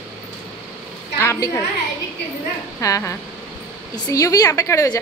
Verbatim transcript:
आप भी खड़े, हाँ हाँ इस यू भी यहाँ पे खड़े हो जा।